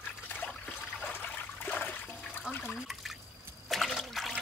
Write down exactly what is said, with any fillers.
Ông